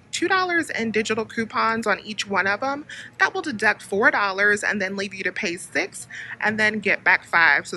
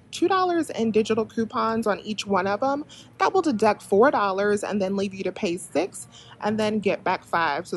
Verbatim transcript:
two dollars in digital coupons on each one of them. That will deduct four dollars and then leave you to pay six and then get back five. So